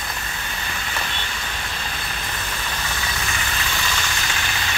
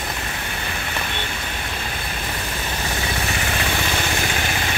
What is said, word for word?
(no speech)